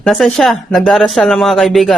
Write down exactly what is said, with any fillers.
Nasaan siya? Nagdarasal ng mga kaibigan.